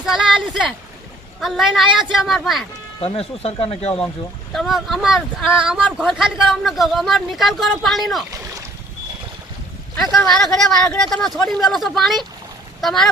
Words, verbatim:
સલાહ આલી છે લઈને આયા છે અમાર પાસે. તમે શું સરકારને કહેવા માંગશો? તમે અમાર અમાર ઘર ખાલી કરો, અમને અમાર નિકાલ કરો પાણીનો. આ કઈ વારા ઘડે વારા ઘડે તમે છોડી મેલો છો પાણી. તમારે